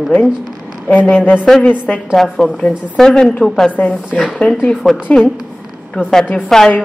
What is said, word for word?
range, and in the service sector from twenty-seven point two percent in twenty fourteen to thirty-five